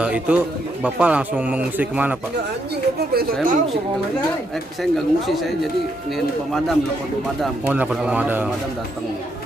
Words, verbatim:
Itu Bapak langsung mengungsi kemana Pak? Saya mengungsi ke tiga. Eh, saya nggak ngungsi, saya jadi nih pemadam, nelfon pemadam. Oh, nelfon pemadam. Pemadam datang.